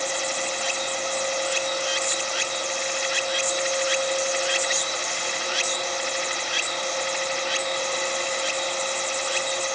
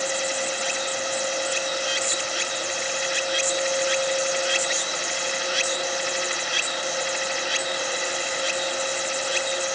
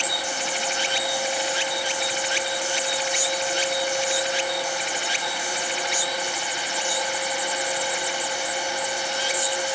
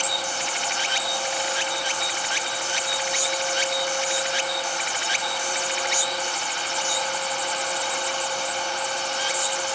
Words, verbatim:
(no speech)